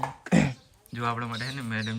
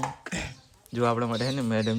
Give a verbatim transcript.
જો આપણા માટે છે ને મેડમ